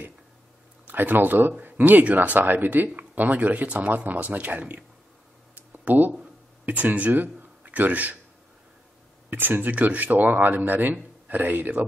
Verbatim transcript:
Aydın oldu? Niyə günah sahibidir? Ona görə ki, cəmaat namazına gəlməyib. Bu, üçüncü görüş. Üçüncü görüşdə olan alimlərin rəyidir.